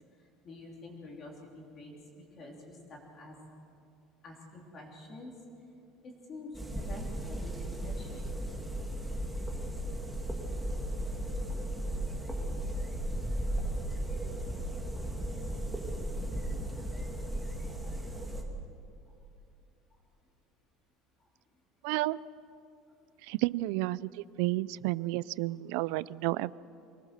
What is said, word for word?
Do you think curiosity fades because we stop ask, asking questions? It seems inevitable with mission. Well, I think curiosity fades when we assume we already know everything.